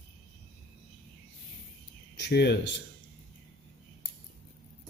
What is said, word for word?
Cheers.